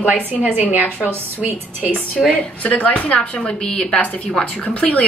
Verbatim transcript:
Glycine has a natural sweet taste to it. So the glycine option would be best if you want to completely